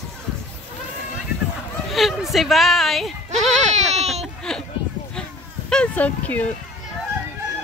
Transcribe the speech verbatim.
Say bye. Bye. So cute.